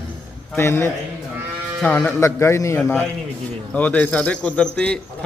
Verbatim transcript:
ਤਿੰਨ ਥਣ ਲੱਗਾ ਹੀ ਨਹੀਂ ਨਾ ਉਹ ਦੇਖ ਸਕਦੇ ਕੁਦਰਤੀ